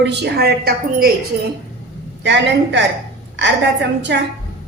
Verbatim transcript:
थोडीशी हळद टाकून घ्यायची, त्यानंतर अर्धा चमचा